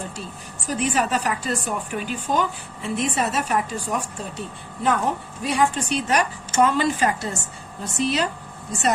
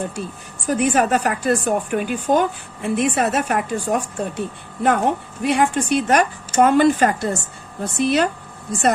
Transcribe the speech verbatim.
thirty. So these are the factors of twenty-four and these are the factors of thirty. Now we have to see the common factors. Now see here, these are